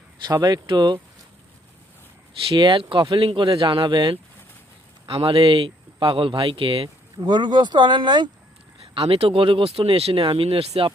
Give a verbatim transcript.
সবাই একটু শেয়ার কপিলিং করে জানাবেন আমার এই পাগল ভাইকে। গরু গোস্ত আনেন নাই? আমি তো গরু গোস্ত নিয়ে এসে আমি এসেছি